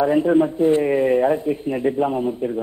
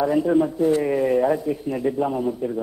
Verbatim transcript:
ரெண்டரை month electrician diploma முடிச்சிருக்கேன்.